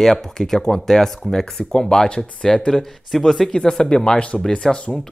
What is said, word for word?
é, por que que acontece, como é que se combate, etcétera. Se você quiser saber mais sobre esse assunto,